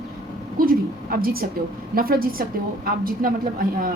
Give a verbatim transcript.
कुछ भी आप जीत सकते हो, नफरत जीत सकते हो आप, जितना मतलब